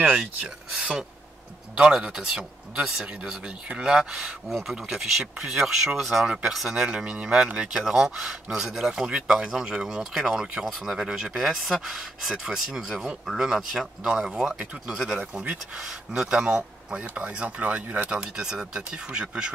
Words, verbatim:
numériques sont dans la dotation de série de ce véhicule-là, où on peut donc afficher plusieurs choses, hein, le personnel, le minimal, les cadrans, nos aides à la conduite par exemple, je vais vous montrer, là en l'occurrence on avait le G P S, cette fois-ci nous avons le maintien dans la voie et toutes nos aides à la conduite, notamment, vous voyez par exemple le régulateur de vitesse adaptatif où je peux choisir